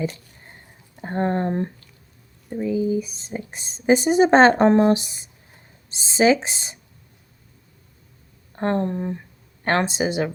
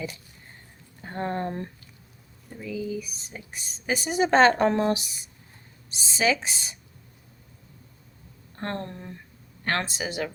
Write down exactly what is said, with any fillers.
Um, three, six. This is about almost six um, ounces of